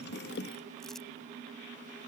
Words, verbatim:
(no speech)